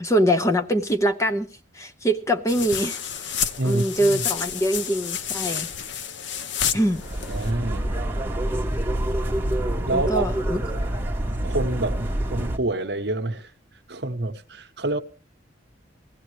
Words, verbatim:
ส่วนใหญ่ขอนับเป็นคิดละกัน คิดกับไม่มี อือืม ม เจอสองอันเยอะจริงๆ ใช่ แล้แล้ววก็ อุ๊ย คนแบบ คนป่วยอะไรเยอะไหม? คนแบบ เขาเรียกว่า